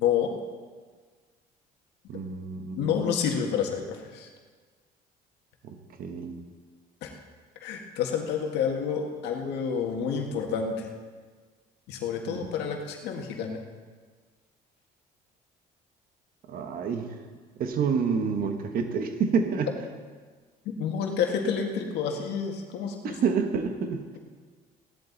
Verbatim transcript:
No, Mm, no, no sirve para hacer cafés. ok. Estás saltándote algo, algo muy importante. Y sobre todo para la cocina mexicana. Ay, es un molcajete. Un molcajete eléctrico, así es. ¿Cómo supiste?